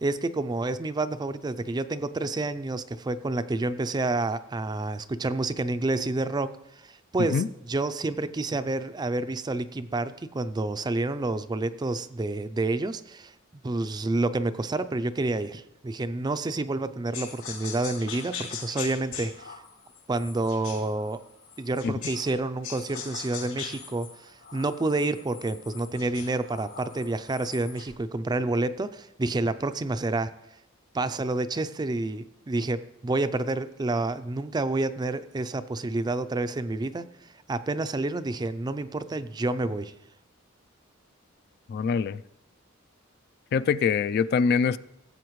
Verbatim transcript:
Es que como es mi banda favorita desde que yo tengo trece años, que fue con la que yo empecé a, a escuchar música en inglés y de rock, Ujú. pues yo siempre quise haber, haber visto a Linkin Park y cuando salieron los boletos de, de ellos, pues lo que me costara, pero yo quería ir. Dije, no sé si vuelvo a tener la oportunidad en mi vida, porque pues obviamente cuando yo recuerdo que hicieron un concierto en Ciudad de México, no pude ir porque pues no tenía dinero para aparte viajar a Ciudad de México y comprar el boleto. Dije, la próxima será, pasa lo de Chester y dije, voy a perder la, nunca voy a tener esa posibilidad otra vez en mi vida. Apenas salieron, dije, no me importa, yo me voy. Órale. Fíjate que yo también es-